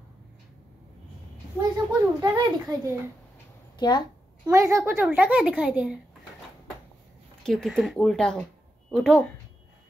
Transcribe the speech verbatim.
मुझे सब कुछ उल्टा क्या दिखाई दे रहा है? क्या? मुझे सब कुछ उल्टा क्या दिखाई दे रहा है? क्योंकि तुम उल्टा हो। उठो।